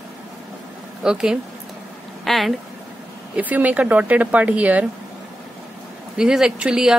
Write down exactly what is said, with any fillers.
Okay, and if you make a dotted part here, this is actually a